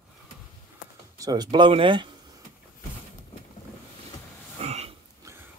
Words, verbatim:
So it's blown air.